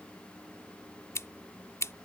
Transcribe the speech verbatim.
(no speech)